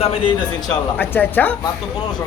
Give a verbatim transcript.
আমি দিই না ইনশাআল্লাহ। আচ্ছা আচ্ছা, মাত্র পনেরোশো।